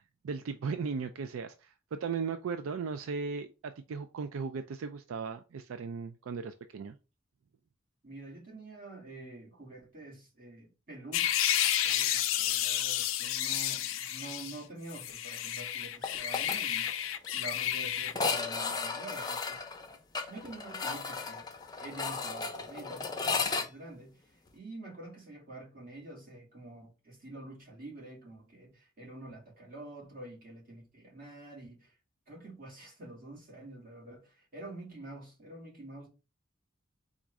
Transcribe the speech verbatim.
del tipo de niño que seas. Pero también me acuerdo, no sé, a ti qué, ju- con qué juguetes te gustaba estar en cuando eras pequeño. Mira, yo tenía eh, juguetes, eh, peluches, peluches, pero la verdad es que no, no, no tenía ojos para comprar juguetes cada uno y, y la mayoría de juguetes eran de mi compañera. Entonces, yo tenía unos peluches que ella no jugaba con ellos, yo era un poco más grande. Y me acuerdo que sabía jugar con ellos, eh, como estilo lucha libre, como que el uno le ataca al otro y que le tiene que ganar. Y creo que jugué así hasta los once años, la verdad. Era un Mickey Mouse, era un Mickey Mouse.